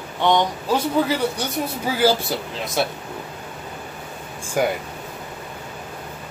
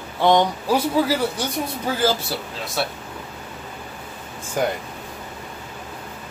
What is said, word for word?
Um, it was a pretty good, this was a pretty good episode, I'm gonna say. Say.